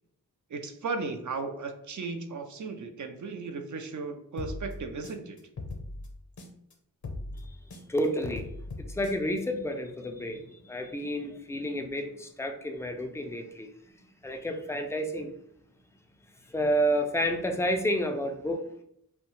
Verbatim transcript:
It's funny how a change of scenery can really refresh your perspective, isn't it? Totally. It's like a reset button for the brain. I've been feeling a bit stuck in my routine lately, and I kept fantasizing, f- fantasizing about book